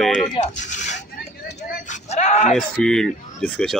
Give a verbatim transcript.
miss field जिसके